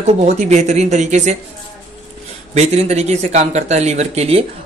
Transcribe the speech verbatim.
को बहुत ही बेहतरीन तरीके से बेहतरीन तरीके से काम करता है लीवर के लिए।